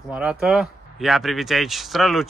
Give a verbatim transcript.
Cum arată? Ia priviți aici străluci.